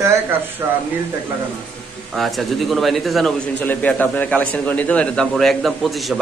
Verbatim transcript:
Tag আর নীল tag লাগানো আছে। আচ্ছা, যদি কোনো ভাই নিতে চান অবশ্যই ইনশাআল্লাহ পেয়ারটা আপনারা কালেকশন করে নিতে পারেন। এর দাম পড়বে একদম পঁচিশশো।